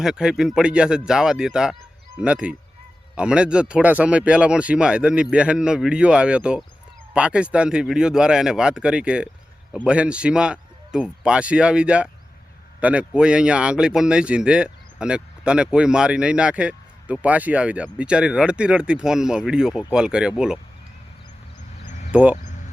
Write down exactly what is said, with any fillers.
ખાઈ પીને પડી ગયા છે, જવા દેતા નથી। હમણાં જ થોડા સમય પહેલાં પણ સીમા હૈદરની બહેનનો વિડીયો આવ્યો હતો, પાકિસ્તાનથી વિડીયો દ્વારા એને વાત કરી કે બહેન સીમા તું પાછી આવી જા, તને કોઈ અહીંયા આંગળી પણ નહીં ચીંધે અને તને કોઈ મારી નહીં નાખે, તું પાછી આવી જા। બિચારી રડતી રડતી ફોનમાં વિડીયો કોલ કર્યો, બોલો। તો